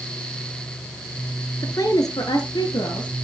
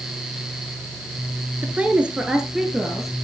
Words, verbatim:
The plane is for us three girls.